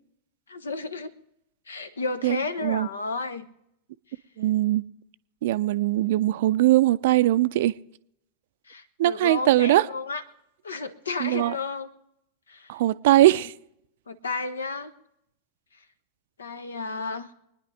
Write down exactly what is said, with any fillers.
Vô Thế thế nữa ờ, rồi. ừm, giờ mình dùng Hồ Gươm, Hồ Tây được hông chị? Nó Được có hai luôn, từ đó. ép luôn á. Chay Rồi, luôn. Hồ Tây. Hồ Tây nhá. Tây, ờ